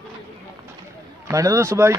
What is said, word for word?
मैंने तो सुबह